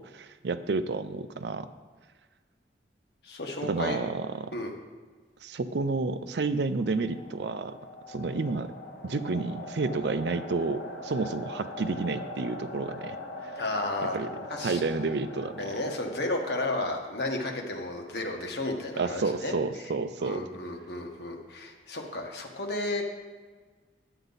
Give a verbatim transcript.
やってるとは思うかな。そう、ただ、紹介、うん。そこの最大のデメリットは、その今、塾に生徒がいないと、そもそも発揮できないっていうところがね、やっぱりああ、確最大のデメリットだかにね、ね。そのゼロからは何かけてもゼロでしょみたいなあ、そう話ね。そうそううんうんそうんうん。そっか、そこで